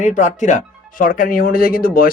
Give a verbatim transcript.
প্রার্থীরা সরকারি নিয়ম অনুযায়ী কিন্তু বয়স